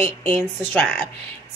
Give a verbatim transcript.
and subscribe.